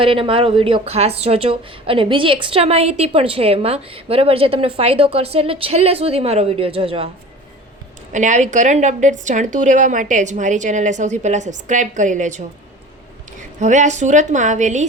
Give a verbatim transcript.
કરીને મારો વિડીયો ખાસ જોજો અને બીજી એક્સ્ટ્રા માહિતી પણ છે એમાં, બરાબર, જે તમને ફાયદો કરશે, એટલે છેલ્લે સુધી મારો વિડીયો જોજો. આ અને આવી કરંટ અપડેટ્સ જાણતું રહેવા માટે જ મારી ચેનલને સૌથી પહેલાં સબસ્ક્રાઈબ કરી લેજો. હવે આ સુરતમાં આવેલી